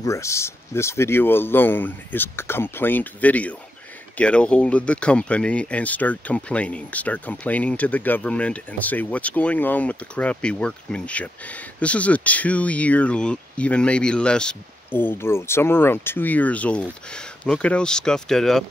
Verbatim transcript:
This video alone is complaint video. Get a hold of the company and start complaining. Start complaining to the government and say what's going on with the crappy workmanship. This is a two-year, even maybe less old road, somewhere around two years old. Look at how scuffed it up